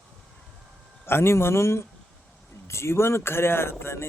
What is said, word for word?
आणि म्हणून जीवन खऱ्या अर्थाने